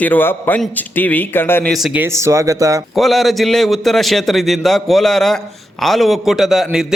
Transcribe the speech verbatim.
ಿರುವ punch TV Kannada ನ್ಯೂಸ್ಗೆ ಸ್ವಾಗತ. ಕೋಲಾರ ಜಿಲ್ಲೆ ಉತ್ತರ ಕ್ಷೇತ್ರದಿಂದ ಕೋಲಾರ ಹಾಲು ಒಕ್ಕೂಟದ ನಿರ್ದೇಶಕ